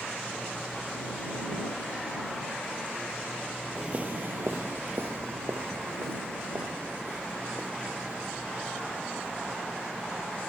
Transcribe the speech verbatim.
(no speech)